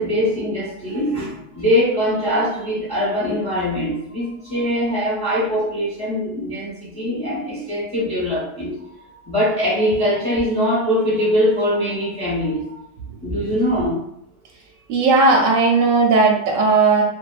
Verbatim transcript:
based industries. They contrast with urban environments, which uh, have high population density and extensive development. But agriculture is not profitable for many families. Do you know? Yeah, I know that. Uh,